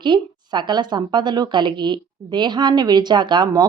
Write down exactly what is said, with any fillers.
సకల సంపదలు కలిగి దేహాన్ని విడిచాక మో